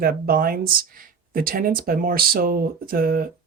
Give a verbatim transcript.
that binds the tenants, but more so the